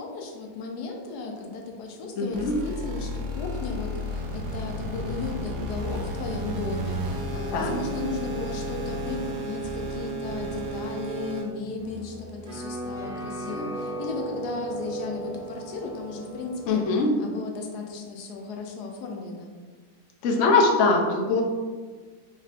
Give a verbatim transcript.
Помнишь вот момент, э, когда ты почувствовала Мгм. действительно, что кухня вот это такой уютный уголок в твоем доме? А, возможно, Так. нужно было что-то прикупить, какие-то детали, мебель, чтобы это все стало красивым. Или вы когда заезжали в эту квартиру, там уже, в принципе, а, Мгм. было достаточно все хорошо оформлено? Ты знаешь, да, тут было